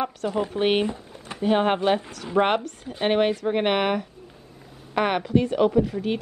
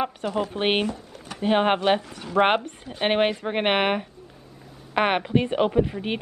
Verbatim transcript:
so hopefully he'll have less rubs. Anyways, we're gonna uh, please open for details.